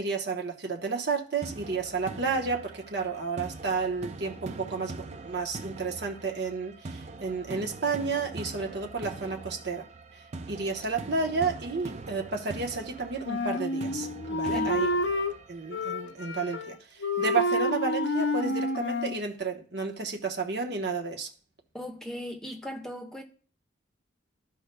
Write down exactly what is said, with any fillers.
Irías a ver la Ciudad de las Artes, irías a la playa, porque claro, ahora está el tiempo un poco más, más interesante en, en, en España y sobre todo por la zona costera. Irías a la playa y eh, pasarías allí también un par de días, ¿vale? Ahí en, en, en Valencia. De Barcelona a Valencia puedes directamente ir en tren, no necesitas avión ni nada de eso. Ok, ¿y cuánto cuesta?